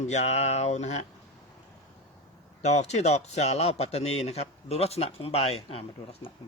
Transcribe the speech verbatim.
ยาวนะฮะดอกชื่อดอกสาเล่าปัตตานีนะครับดูลักษณะของใบอ่ามาดูลักษณะของ